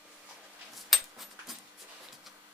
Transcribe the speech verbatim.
(no speech)